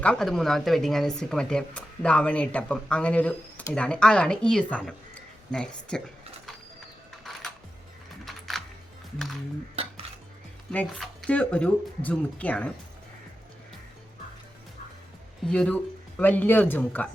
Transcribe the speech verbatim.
അത് മൂന്നാമത്തെ വെഡിങ് ആനിവേഴ്സറിക്ക് മറ്റേ ധാവണി ഇട്ടപ്പം അങ്ങനെ ഒരു ഇതാണ്. അതാണ് ഈ ഒരു സാധനം. നെക്സ്റ്റ് നെക്സ്റ്റ് ഒരു ജുമുക്കയാണ്. ഈ ഒരു വലിയൊരു ജുമുക്ക.